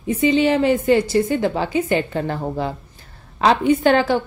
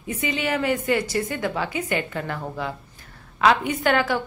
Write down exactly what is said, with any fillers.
इसीलिए हमें इसे अच्छे से दबा के सेट करना होगा। आप इस तरह का